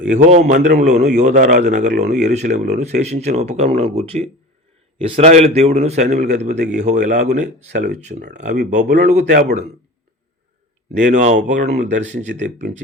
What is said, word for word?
యెహోవా మందిరంలోను యోధారాజు నగర్లోను యెరూషలేములోను శేషించిన ఉపకరణములను గూర్చి ఇశ్రాయేలు దేవుడును సైన్యములకు అధిపతి యెహోవా ఎలాగునే సెలవిచ్చున్నాడు. అవి బబులోనుకు తేబడును. నేను ఆ ఉపకరణములు దర్శించి తెప్పించి